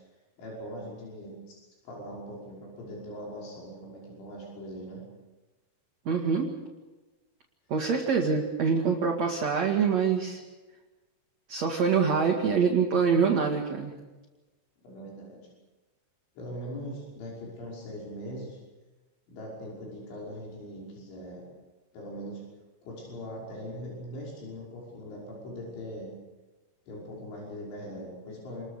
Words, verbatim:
É bom a gente falar um pouquinho para poder ter uma noção de como é que vão as coisas, né? Uhum. Com certeza. A gente comprou a passagem, mas só foi no hype e a gente não planejou nada, cara. É verdade. Pelo menos daqui para uns seis meses, dá tempo de caso a gente quiser, pelo menos, continuar até inve- investindo um pouquinho, né? Para poder ter, ter um pouco mais de liberdade. Principalmente